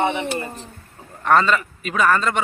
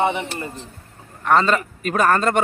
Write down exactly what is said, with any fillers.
ఆంధ్ర ఇప్పుడు ఆంధ్ర